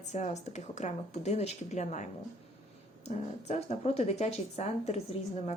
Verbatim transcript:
з таких окремих будиночків для найму. Це ось напроти дитячий центр з різними